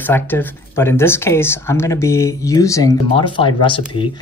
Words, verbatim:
effective. But in this case, I'm going to be using the modified recipe.